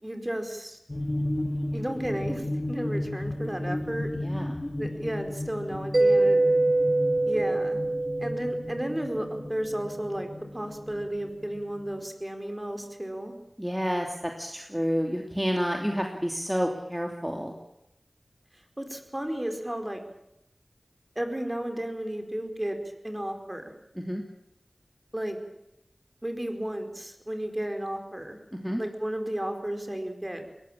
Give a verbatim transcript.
You just you don't get anything in return for that effort. Yeah. Th yeah, it's still no at the end. Yeah, and then and then there's a there's also, like, the possibility of getting one of those scam emails too. Yes, that's true. You cannot you have to be so careful. What's funny is how, like, every now and then when you do get an offer, Mhm. like, maybe once when you get an offer, Mhm. like, one of the offers that you get